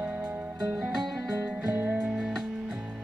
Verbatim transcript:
(no speech)